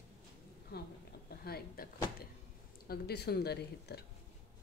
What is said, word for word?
हा बघा, हा एक दाखवते, अगदी सुंदर आहे ही तर.